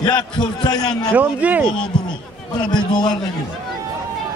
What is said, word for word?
یا کورتایان نبودی بولو بولو برای دوار نگید